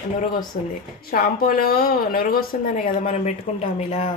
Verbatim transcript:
నురుగు వస్తుంది. షాంపూలో నురుగు వస్తుందనే కదా మనం పెట్టుకుంటాం ఇలా.